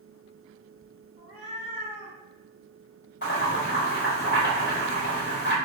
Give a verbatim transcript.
(no speech)